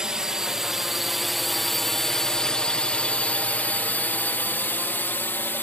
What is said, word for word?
(no speech)